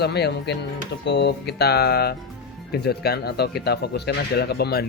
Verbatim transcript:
Pertama yang mungkin cukup kita genjotkan atau kita fokuskan adalah ke pemandu.